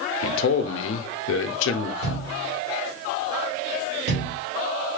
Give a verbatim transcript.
He told me that General